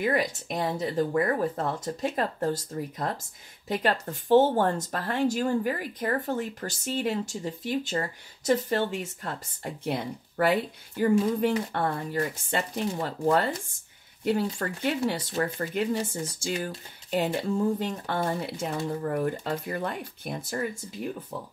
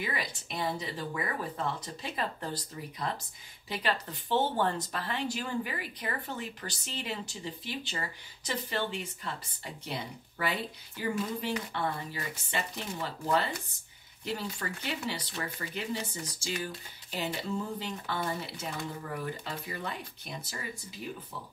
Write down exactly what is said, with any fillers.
spirit and the wherewithal to pick up those three cups, pick up the full ones behind you, and very carefully proceed into the future to fill these cups again, right? You're moving on. You're accepting what was, giving forgiveness where forgiveness is due, and moving on down the road of your life, Cancer. It's beautiful.